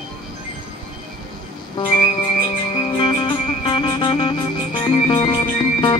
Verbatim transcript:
(no speech)